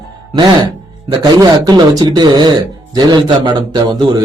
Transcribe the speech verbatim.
இந்த கைய அக்கல்ல வச்சுக்கிட்டு ஜெயலலிதா மேடம் வந்து ஒரு